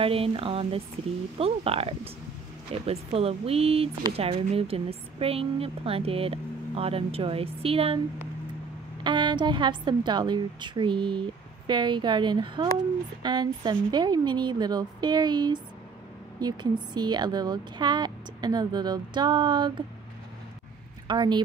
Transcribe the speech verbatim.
garden on the city boulevard. It was full of weeds, which I removed in the spring, planted Autumn Joy sedum, and I have some Dollar Tree fairy garden homes and some very mini little fairies. You can see a little cat and a little dog. Our neighbor